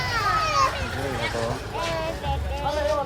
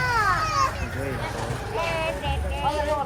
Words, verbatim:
Okay, ako.